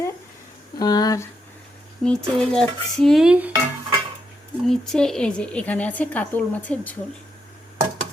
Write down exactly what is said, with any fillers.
আর নিচে যাচ্ছি, নিচে এই যে এখানে আছে কাতল মাছের ঝোল।